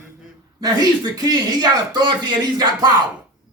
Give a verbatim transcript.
Mm-hmm. Now, he's the king. He got authority and he's got power.